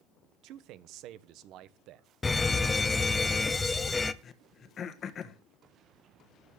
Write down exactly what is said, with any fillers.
Two things saved his life then.